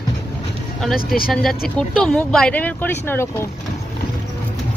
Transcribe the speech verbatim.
আমরা স্টেশন যাচ্ছি। কুট্টু মুখ বাইরে বের করিস না ওরকম।